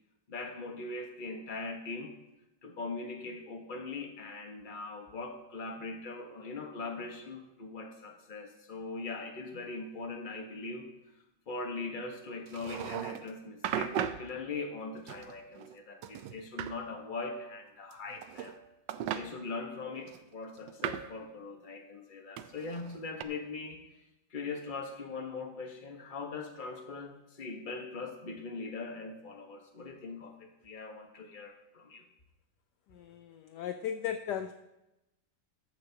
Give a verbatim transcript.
that motivates the entire team to communicate openly and uh, work collaborator you know collaboration towards success. So yeah, it is very important, I believe, for leaders to acknowledge and address mistakes regularly all the time. I can say that they they should not avoid and uh, hide them. They should learn from it for success, for growth. I can say that. So yeah, so that made me curious to ask you one more question. How does transparency build trust between leader and followers? What do you think of it? We I want to hear from you. Mm, I think that trans-